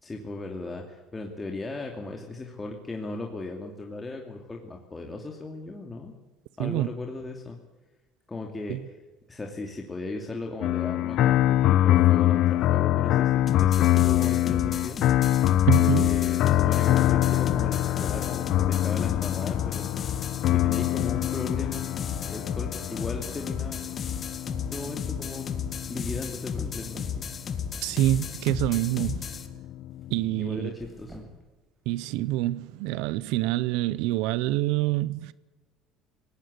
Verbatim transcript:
Sí, pues verdad. Pero en teoría, como es, ese Hulk que no lo podía controlar era como el Hulk más poderoso, según yo, ¿no? Sí, Algo po, recuerdo de eso. Como sí. que, o sea, sí, sí podía usarlo como de arma, el tipo de fuego contra fuego, pero ese, ese tipo como de filosofía, que se supone como que el tipo como las, dejaba la embarrada, pero si tenéis como un problema, el Hulk igual termina en un momento como liquidando ese problema. Sí, que eso mismo. Igual era Y, chistoso. y sí, po, al final igual